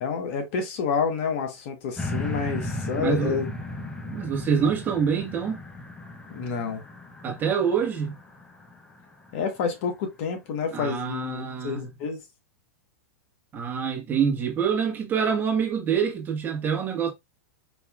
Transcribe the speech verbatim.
É, um- é pessoal, né? Um assunto assim, mas Mas, vo- é, é- mas vocês não estão bem, então? não. Até hoje? É, faz pouco tempo, né? Faz uns Ah, seis meses. ah, entendi. Pô, eu lembro que tu era meu amigo dele, que tu tinha até um negócio.